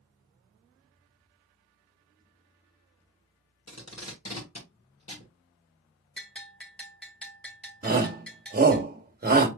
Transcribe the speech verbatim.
Ah, oh, ah.